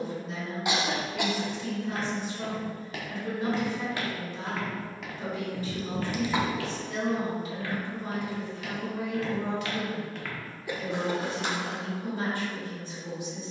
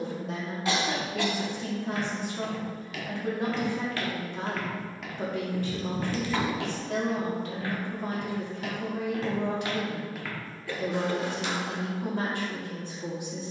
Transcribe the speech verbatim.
Over Nana, being sixteen thousand strong, and would not defect them in value, but being tumultuous troops, ill armed and unprovided with cavalry or artillery. The road was an unequal match for the king's forces,